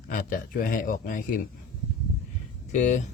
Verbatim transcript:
อาจจะช่วยให้ออกง่ายขึ้นคือ